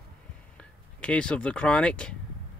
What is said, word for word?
Case of the chronic.